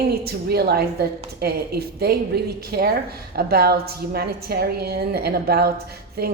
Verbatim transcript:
They need to realize that uh, if they really care about humanitarian and about things